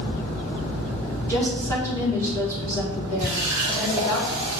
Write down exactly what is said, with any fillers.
Just such an image that was presented there. And without